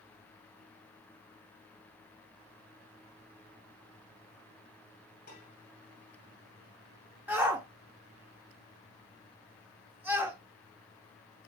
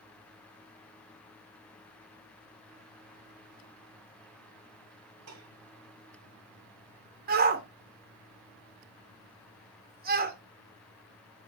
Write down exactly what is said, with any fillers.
(no speech)